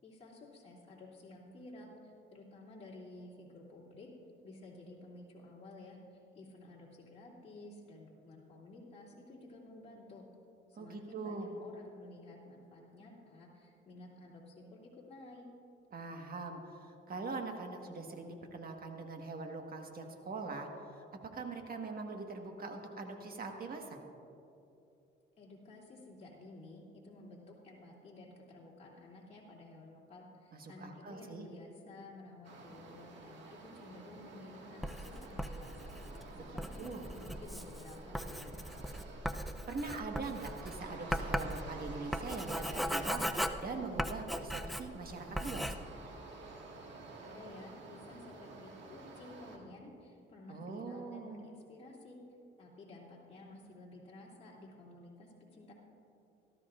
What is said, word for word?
Kisah sukses adopsi yang viral, terutama dari figur publik, bisa jadi pemicu awal ya. Event adopsi gratis dan dukungan komunitas itu juga membantu. Oh Semakin gitu. banyak orang melihat manfaat nyata, minat adopsi pun ikut naik. Paham. Kalau anak-anak sudah sering diperkenalkan dengan hewan lokal sejak sekolah, apakah mereka memang lebih terbuka untuk adopsi saat dewasa? Edukasi sejak dini itu membentuk empati dan keterbukaan anak ya pada hewan lokal. Masuk Anak itu akal yang sih. biasa merawat hewan lokal itu cenderung memilih adopsi saat dewasa. Seperti yang terjadi di beberapa negara. Pernah ada nggak kisah adopsi hewan lokal di Indonesia yang berhasil viral dan mengubah persepsi masyarakat luas? Ada ya, kisah seperti kucing pengen pernah viral dan Oh, menginspirasi, tapi dampaknya masih lebih terasa di komunitas pecinta